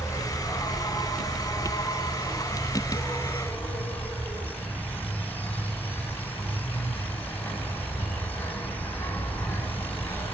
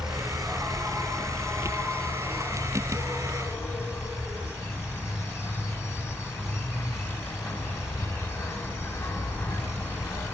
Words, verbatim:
(no speech)